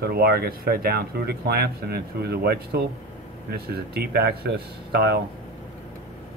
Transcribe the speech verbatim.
So the wire gets fed down through the clamps and then through the wedge tool. And this is a deep access style